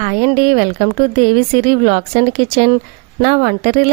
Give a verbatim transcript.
Hi అండి, welcome to Devi Siri vlogs and kitchen. నా వంట